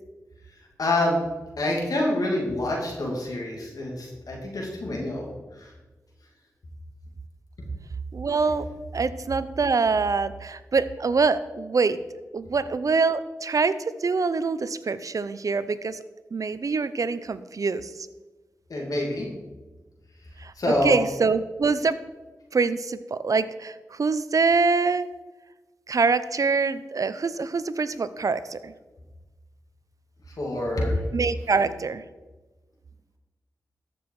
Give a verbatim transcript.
Um, I can't really watch those series. It's I think there's too many of them. Well, it's not that, but uh, well, wait. What will try to do a little description here because maybe you're getting confused. Eh, maybe. Okay, So so who's the principal? Like, who's the character? Uh, who's who's the principal character? for Main character.